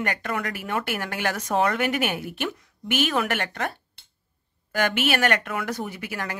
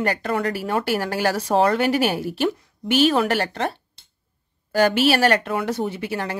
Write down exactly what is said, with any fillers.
Letter കൊണ്ട് denote ചെയ്യുന്നുണ്ടെങ്കിൽ അത് സോൾവെന്റിനെ ആയിരിക്കും. ബി കൊണ്ട് ലെറ്റർ ബി എന്ന ലെറ്റർ കൊണ്ട് സൂചിപ്പിക്കുന്നുണ്ടെങ്കിൽ